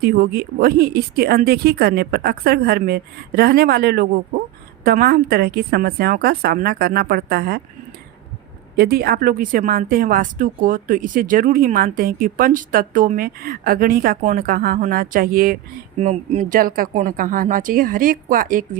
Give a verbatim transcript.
होगी, वहीं इसकी अनदेखी करने पर अक्सर घर में रहने वाले लोगों को तमाम तरह की समस्याओं का सामना करना पड़ता है। यदि आप लोग इसे मानते हैं वास्तु को, तो इसे ज़रूर ही मानते हैं कि पंच तत्वों में अग्नि का कोण कहाँ होना चाहिए, जल का कोण कहाँ होना चाहिए, हर एक का एक